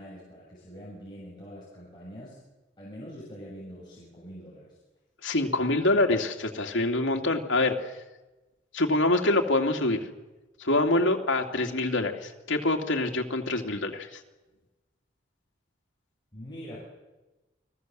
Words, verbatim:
para que se vean bien en todas las campañas, al menos yo estaría viendo cinco mil dólares. cinco mil dólares, usted está subiendo un montón. A ver, supongamos que lo podemos subir. Subámoslo a tres mil dólares. ¿Qué puedo obtener yo con tres mil dólares? Mira,